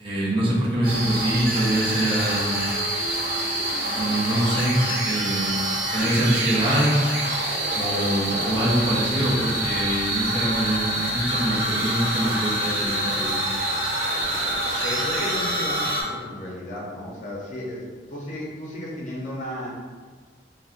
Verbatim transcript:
Eh, no sé por qué me siento así, tal vez sea, no, no sé, eh, tal vez ansiedad o, o algo parecido, porque nunca me refiero mucho a mi vida de En realidad, ¿no? O sea, sí, tú, sí- tú sigues teniendo una,